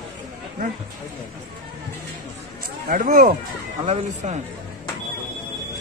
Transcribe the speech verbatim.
నడుపు అలా పిలుస్తాను.